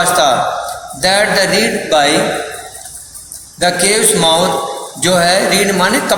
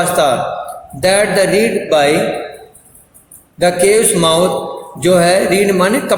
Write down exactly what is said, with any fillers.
that the read by the caves mouth जो है read माने